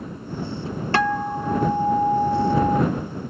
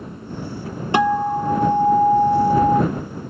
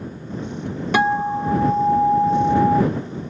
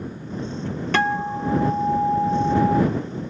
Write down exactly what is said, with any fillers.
(no speech)